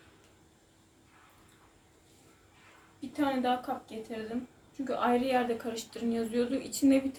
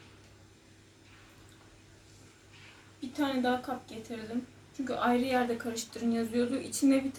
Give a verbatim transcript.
Bir tane daha kap getirdim. Çünkü ayrı yerde karıştırın yazıyordu. İçinde bir